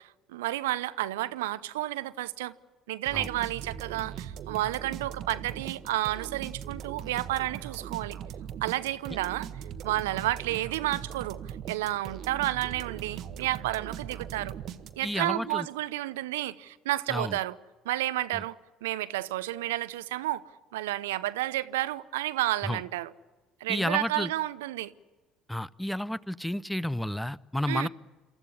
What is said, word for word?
మరి వాళ్ళ అలవాటు మార్చుకోవాలి కదా ఫస్ట్. నిద్ర అవును. లెగవాలి చక్కగా. వాళ్ళకంటూ ఒక పద్ధతి ఆహ్, అనుసరించుకుంటూ వ్యాపారాన్ని చూసుకోవాలి. అలా చేయకుండా వాళ్ళ అలవాట్లు ఏది మార్చుకోరు. ఎలా ఉంటారో అలానే ఉండి వ్యాపారంలోకి దిగుతారు. ఈ ఎక్కడ అలవాట్లు పాజిబిలిటీ ఉంటుంది? అవును. నష్టపోతారు. హ్మ్. మళ్ళేమంటారు? మేమిట్లా సోషల్ మీడియాలో చూసాము. వాళ్ళు అన్ని అబద్ధాలు చెప్పారు అని అవును. వాళ్ళనంటారు. ఈ రెండు అలవాట్లు రకాలుగా ఉంటుంది. ఆ! ఈ అలవాట్లు చేంజ్ చేయడం వల్ల మన మన హ్మ్.